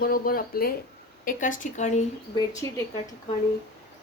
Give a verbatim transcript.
बरोबर आपले एकाच ठिकाणी बेडशीट, एका ठिकाणी